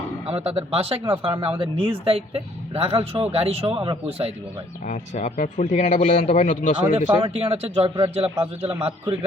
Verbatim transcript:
আমরা তাদের বাসায় কিংবা ফার্মে আমাদের নিজ দায়িত্বে রাখাল সহ গাড়ি সহ আমরা পৌঁছাই দিব ভাই। আচ্ছা, আপনার ফুল ঠিকানাটা বলে দেন তো ভাই নতুন দর্শকদের। আমাদের ফার্মের ঠিকানা হচ্ছে জয়পুরহাট জেলা, পাঁচবিবি জেলা, মাতখুরি।